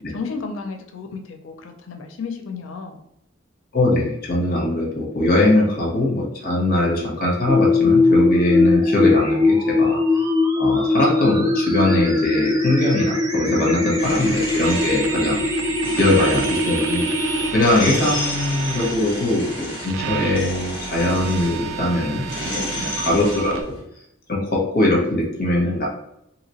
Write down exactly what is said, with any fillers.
네. 정신 건강에도 도움이 되고 그렇다는 말씀이시군요. 어 네. 저는 아무래도 뭐 여행을 가고 뭐 장날에 잠깐 살아 봤지만 결국에는 기억에 남는 게 제가 어 살았던 곳 주변의 이제 풍경이나 거기서 만났던 사람들 이런 게 가장 기억에 많이 남기 때문에 그냥 일상적으로도 뭐 근처에 자연이 있다면은 뭐 그냥 가로수라도 좀 걷고 이렇게 느끼면은 나